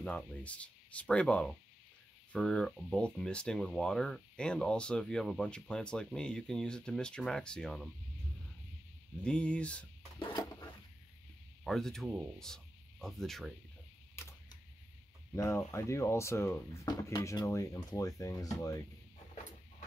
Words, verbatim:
not least, spray bottle. For both misting with water, and also if you have a bunch of plants like me, you can use it to mist your maxi on them. These are the tools of the trade. Now, I do also occasionally employ things like